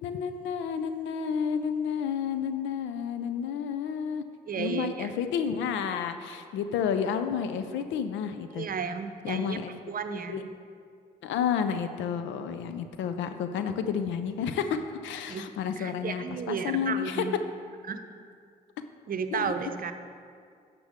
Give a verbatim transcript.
Iya You iya My iya. Everything, nah gitu, You Are My Everything, nah itu, Iya yang yang My nyanyinya perempuan ya. Everything. Heeh, nah itu, yang itu Kak, tuh kan aku jadi nyanyi kan. Mana suaranya Ya, iya pas-pasan lagi. rekam. Hah? Jadi tahu deh sekarang.